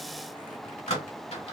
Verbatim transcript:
(no speech)